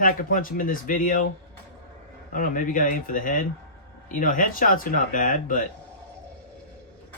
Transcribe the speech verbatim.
Pack-a-punch him in this video. I don't know, maybe you gotta aim for the head. You know, headshots are not bad, but